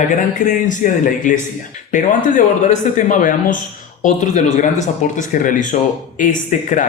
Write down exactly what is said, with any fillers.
la gran creencia de la Iglesia. Pero antes de abordar este tema, veamos otros de los grandes aportes que realizó este crack.